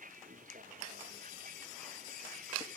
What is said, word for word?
(no speech)